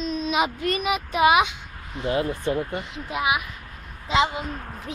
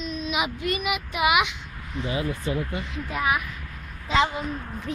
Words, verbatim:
נבין אותה. Da, nasaan na ta? Da. Da,